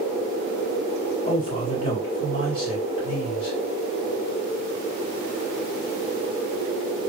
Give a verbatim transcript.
Oh, Father, don't, for my sake, please.